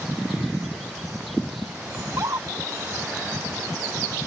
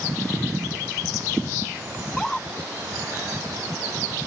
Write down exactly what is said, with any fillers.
(no speech)